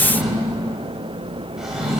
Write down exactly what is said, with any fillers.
(no speech)